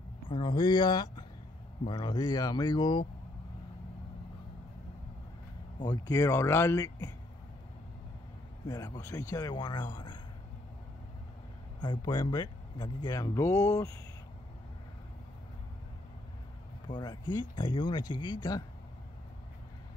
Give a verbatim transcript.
Buenos días, buenos días amigos. Hoy quiero hablarle de la cosecha de guanábana. Ahí pueden ver, aquí quedan dos. Por aquí hay una chiquita.